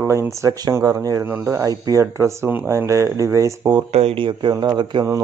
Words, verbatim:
ഉള്ള ഇൻസ്ട്രക്ഷൻ പറഞ്ഞു തരുന്നുണ്ട്. ഐ പി അഡ്രസ്സും അതിൻ്റെ ഡിവൈസ് പോർട്ട് ഐ ഡി ഒക്കെ ഉണ്ട്. അതൊക്കെ ഒന്ന്